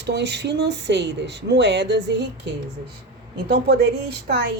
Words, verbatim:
questões financeiras, moedas e riquezas. Então, poderia estar aí